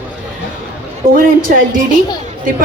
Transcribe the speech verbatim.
Over and child D D.